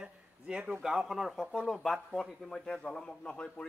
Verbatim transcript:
যিহেতু গাঁওখনৰ সকলো বাট পথ ইতিমধ্যে জলমগ্ন হৈ পৰিছে।